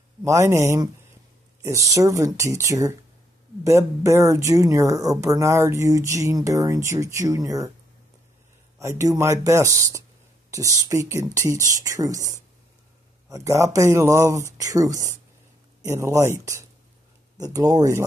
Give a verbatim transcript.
My name is servant teacher Beb Bear Junior or Bernard Eugene Behringer Junior I do my best to speak and teach truth. Agape love truth in light, the glory light.